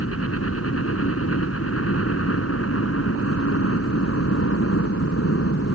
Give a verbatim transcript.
(no speech)